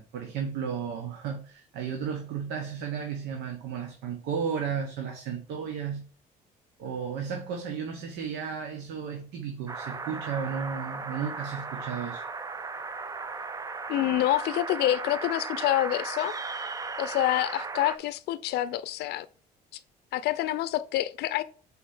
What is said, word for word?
Por ejemplo, hay otros crustáceos acá que se llaman como las pancoras o las centollas o esas cosas. Yo no sé si ya eso es típico, se escucha o no, o nunca se ha escuchado eso. No, fíjate que creo que no he escuchado de eso. O sea, acá que he escuchado, o sea, acá tenemos lo que cre- hay